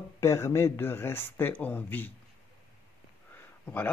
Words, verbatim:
permet de rester en vie. Voilà.